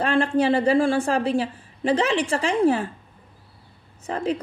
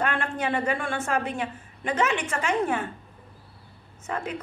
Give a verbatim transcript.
Anak niya na gano'n, ang sabi niya, nagalit sa kanya. Sabi ko,